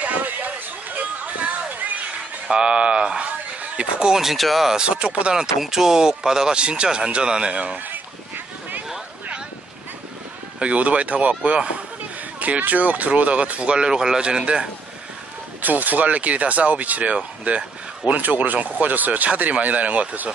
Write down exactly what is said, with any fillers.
아, 이 푸꾸옥은 진짜 서쪽보다는 동쪽 바다가 진짜 잔잔하네요. 여기 오토바이 타고 왔고요. 길 쭉 들어오다가 두 갈래로 갈라지는데 두, 두 갈래 길이 다 사우비치래요. 근데 오른쪽으로 좀 꺾어졌어요. 차들이 많이 다니는 것 같아서.